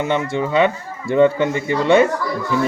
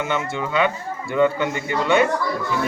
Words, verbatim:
নাম যোৰহাট যোৰহাটখন দেখিবলৈ ধুনীয়া